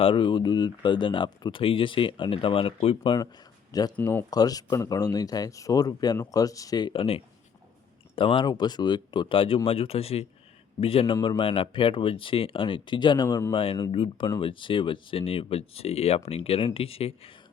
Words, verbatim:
સારું એવું દૂધ ઉત્પાદન આપતું થઈ જશે અને તમારે કોઈ પણ જાતનો ખર્ચ પણ ઘણો નહીં થાય. સો રૂપિયાનો ખર્ચ છે અને તમારું પશુ એક તો તાજું માજું થશે, બીજા નંબરમાં એના ફેટ વધશે અને ત્રીજા નંબરમાં એનું દૂધ પણ વધશે વધશે ને વધશે એ આપણી ગેરંટી છે.